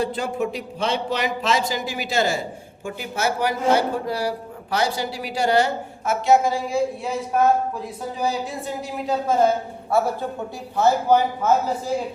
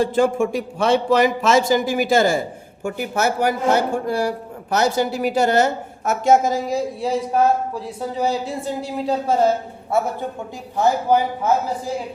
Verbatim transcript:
पैंतालीस पॉइंट पाँच सेंटीमीटर है, पैंतालीस पॉइंट पाँच सेंटीमीटर है। अब क्या करेंगे, ये इसका पोजीशन जो है अठारह सेंटीमीटर पर है। अब बच्चों पैंतालीस पॉइंट पाँच में से